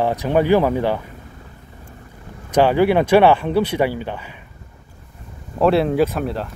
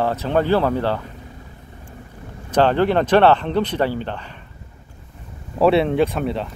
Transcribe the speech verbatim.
아, 정말 위험합니다. 자, 여기는 전화 황금시장입니다. 오랜 역사입니다.